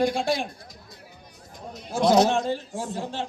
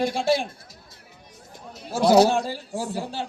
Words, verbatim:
கட்டாயம் ஒரு சிறந்த